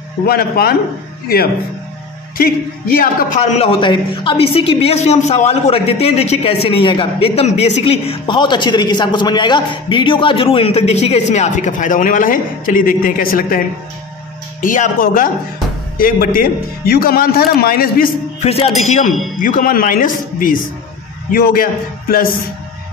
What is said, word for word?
One upon F. ठीक, ये आपका फार्मूला होता है। अब इसी की बेस पे हम सवाल को रख देते हैं। देखिए कैसे नहीं आएगा, एकदम बेसिकली बहुत अच्छी तरीके से आपको समझ में आएगा। वीडियो का जरूर इन तक देखिएगा, इसमें आप ही का फायदा होने वाला है। चलिए देखते हैं कैसे लगता है। ये आपको होगा एक बट्टे यू का मान था ना माइनस बीस, फिर से आप देखिएगा यू का मान माइनस बीस, ये हो गया प्लस